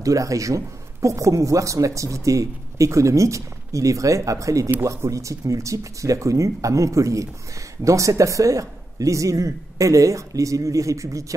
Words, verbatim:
de la région pour promouvoir son activité économique, il est vrai, après les déboires politiques multiples qu'il a connus à Montpellier. Dans cette affaire, les élus L R, les élus Les Républicains,